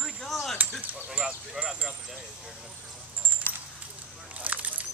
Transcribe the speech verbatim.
my God! What about, what about throughout the day? Is there